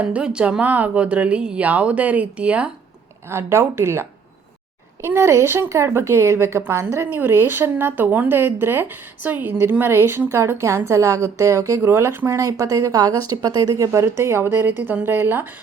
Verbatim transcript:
ಒಂದು ಜಮಾ ಆಗೋದ್ರಲ್ಲಿ ಯಾವುದೇ ರೀತಿಯ ಡೌಟ್ ಇಲ್ಲ. ಇನ್ನು ರೇಷನ್ ಕಾರ್ಡ್ ಬಗ್ಗೆ ಹೇಳ್ಬೇಕಪ್ಪ ಅಂದರೆ, ನೀವು ರೇಷನ್ನ ತೊಗೊಂಡೇ ಇದ್ದರೆ ಸೊ ನಿಮ್ಮ ರೇಷನ್ ಕಾರ್ಡು ಕ್ಯಾನ್ಸಲ್ ಆಗುತ್ತೆ. ಓಕೆ, ಗೃಹಲಕ್ಷ್ಮಿ ಹಣ ಇಪ್ಪತ್ತೈದಕ್ಕೆ ಆಗಸ್ಟ್ ಇಪ್ಪತ್ತೈದಕ್ಕೆ ಬರುತ್ತೆ, ಯಾವುದೇ ರೀತಿ ತೊಂದರೆ ಇಲ್ಲ.